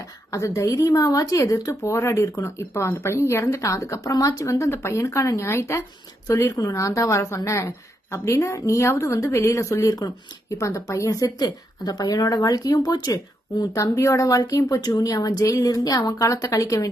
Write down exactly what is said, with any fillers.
அதை தைரியமாவாச்சும் எதிர்த்து போராடி இருக்கணும். இப்போ அந்த பையன் இறந்துட்டான், அதுக்கப்புறமாச்சும் வந்து அந்த பையனுக்கான நியாயத்தை சொல்லியிருக்கணும். நான் தான் வர சொன்னேன் அப்படின்னு நீயாவது வந்து வெளியில சொல்லியிருக்கணும். இப்ப அந்த பையன் செத்து அந்த பையனோட வாழ்க்கையும் போச்சு, உன் தம்பியோட வாழ்க்கையும் போச்சு. நீ அவன் ஜெயில இருந்தே அவன் காலத்தை கழிக்க வேண்டிய